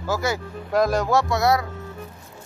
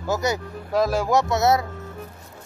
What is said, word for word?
Ok, pero les voy a pagar